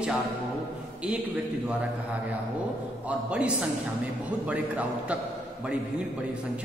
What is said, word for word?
विचार को एक व्यक्ति द्वारा कहा गया हो और बड़ी संख्या में, बहुत बड़े क्राउड तक, बड़ी भीड़, बड़ी संख्या